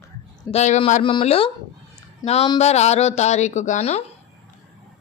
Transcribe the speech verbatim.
దైవ మర్మములు నవంబర్ ఆరో తారీఖు గాను